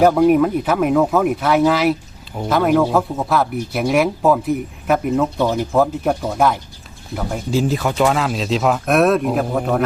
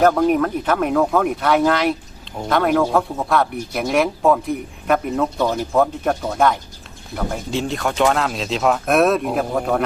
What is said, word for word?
แล้วบางนี้มันอีกทำให้นกเขานี่ทายง่ายทำให้นกเขาสุขภาพดีแข็งแรงพร้อมที่ถ้าเป็นนกต่อนี่พร้อมที่จะต่อได้ต่อไปดินที่เขาจ่อน้ำเนี่ยที่พ่อเออดินที่เขาจ่อน้ำ